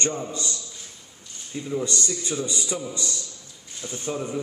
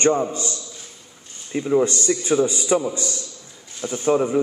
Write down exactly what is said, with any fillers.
jobs, people who are sick to their stomachs at the thought of losing